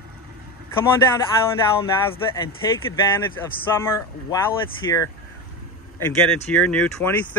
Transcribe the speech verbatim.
Come on down to Island Owl Mazda and take advantage of summer while it's here and get into your new twenty thirty